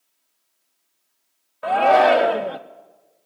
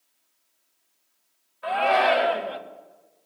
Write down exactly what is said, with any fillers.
(no speech)